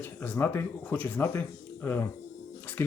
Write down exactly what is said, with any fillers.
знати, хочуть знати, скільки